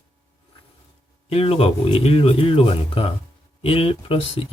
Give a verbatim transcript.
일로 가고 일로 일로 가니까 일 플러스